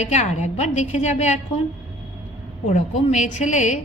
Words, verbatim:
আর একবার দেখে যাবে এখন। ওরকম মেয়ে ছেলে